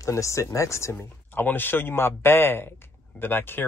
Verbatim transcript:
and to sit next to me. I want to show you my bag that I carry